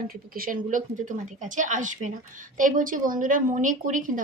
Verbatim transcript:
নোটিফিকেশানগুলো কিন্তু তোমাদের কাছে আসবে না। তাই বলছি বন্ধুরা, মনে করি কিন্তু